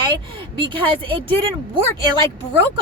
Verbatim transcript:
because it didn't work. It like broke